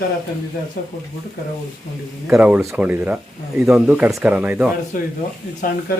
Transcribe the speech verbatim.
ಕರ ತಂದಿದ್ದೆ ಸರ್, ಕೊಟ್ಬಿಟ್ಟು ಕರ ಉಳಿಸ್ಕೊಂಡಿದ್ದೀನಿ. ಕರ ಉಳಿಸ್ಕೊಂಡಿದ್ದೀರಾ? ಇದೊಂದು ಕಡ್ಸ್ಕರನ ಇದು? ಇದು ಸಣ್ಣ ಕರ